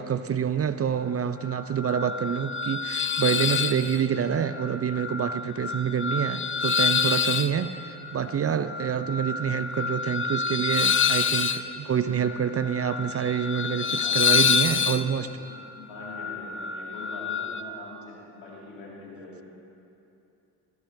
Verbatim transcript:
कब फ्री होंगे तो मैं उस दिन आपसे दोबारा बात कर लूँ, क्योंकि बर्थडे में सिर्फ एक ही वीक रह रहा है और अभी मेरे को बाकी प्रिपरेशन भी करनी है, तो टाइम थोड़ा कम ही है। बाकी यार यार तुम मेरी इतनी हेल्प कर रहे हो, थैंक यू इसके लिए। आई थिंक कोई इतनी हेल्प करता नहीं है, आपने सारे अरेंजमेंट मेरे फिक्स करवा ही दिए हैं ऑलमोस्ट। हाँ ये ले लो, ये कोई बात हो तो मैं आराम से पार्टी की इवेंट एंजॉय करूँ।